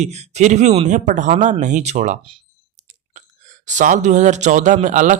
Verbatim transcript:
फिर भी उन्हें पढ़ाना नहीं छोड़ा। साल दो हज़ार चौदह में अलग